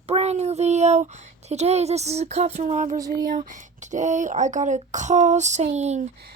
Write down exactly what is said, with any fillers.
brand new video. Today, this is a Cops and Robbers video. Today, I got a call saying